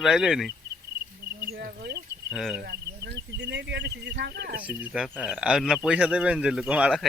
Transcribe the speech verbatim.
ପାଇଲେନି ସିଝି ଥାନ୍ତା ଆଉ ନା ପଇସା ଦେବେନି ଯେ ଲୋକ ମାଡ଼ ଖାଇ